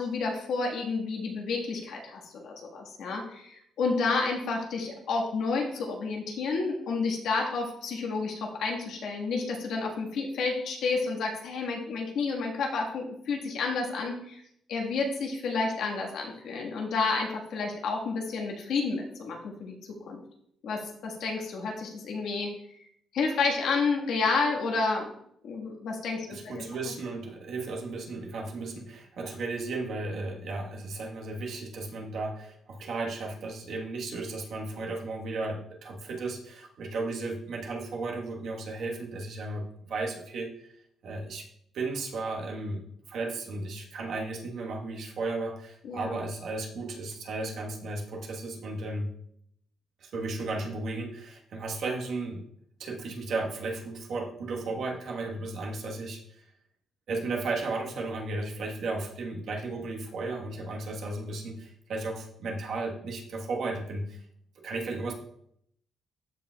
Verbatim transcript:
du wieder vor irgendwie die Beweglichkeit hast oder sowas, ja? Und da einfach dich auch neu zu orientieren, um dich darauf psychologisch drauf einzustellen. Nicht, dass du dann auf dem Fe Feld stehst und sagst: „Hey, mein mein Knie und mein Körper fu fühlt sich anders an.“ Er wird sich vielleicht anders anfühlen und da einfach vielleicht auch 'n bisschen mit Frieden mitzumachen für die Zukunft. Was was denkst du? Hört sich das irgendwie hilfreich an, real oder w was denkst du Ist gut zu wissen und hilft auch so 'n bisschen, grad so 'n bisschen mal zu realisieren, weil, äh, ja, es ist, sage ich mal, sehr wichtig, dass man da auch Klarheit schafft, dass es eben nicht so ist, dass man von heute auf morgen wieder topfit ist. Und ich glaube, diese mentale Vorbereitung wird mir auch sehr helfen, dass ich ja weiß: „Okay, äh, ich bin zwar, ähm, verletzt und ich kann einiges nicht mehr machen, wie ich vorher war, Ja. aber es ist alles gut, es ist Teil des Ganzen, Teil des Prozesses“ und, ähm, das würde mich schon ganz schön beruhigen. Ähm, hast du vielleicht noch so 'n Tipp, wie ich mich da vielleicht gut vor gut darauf vorbereiten kann? Weil ich habe 'n bisschen Angst, dass ich jetzt mit der falschen Erwartungshaltung rangehe, dass ich vielleicht wieder auf dem gleichen Niveau bin wie vorher und ich habe Angst, dass ich da so 'n bisschen vielleicht auch mental nicht darauf vorbereitet bin. Kann ich vielleicht irgendwas